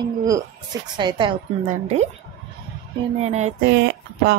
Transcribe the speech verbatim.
Six అయితే అవుతుందండి. నేనైతే